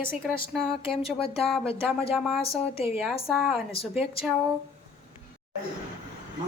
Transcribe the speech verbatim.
જય શ્રી કૃષ્ણ. કેમ છો બધા? બધા મજામાં હશો તેવી આશા અને શુભેચ્છાઓ.